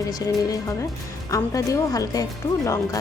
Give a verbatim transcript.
ছেড়ে ছেড়ে নিলেই হবে। আমটা দিয়েও হালকা একটু লঙ্কা